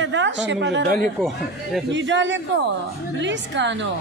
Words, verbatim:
Дальше, недалеко. Недалеко. Близко оно.